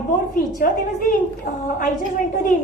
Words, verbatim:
More feature, there was the, uh, I just went to the